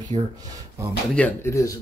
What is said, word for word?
here. Um, and again, it is